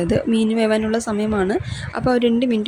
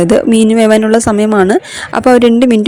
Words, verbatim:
ഇത് മീൻ വേവാനുള്ള സമയമാണ്. അപ്പോൾ രണ്ട് മിനിറ്റ്